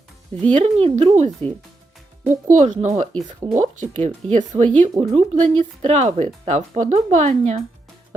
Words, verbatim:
Вірні друзі! У кожного із хлопчиків є свої улюблені страви та вподобання.